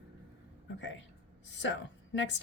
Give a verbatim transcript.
Okay, so next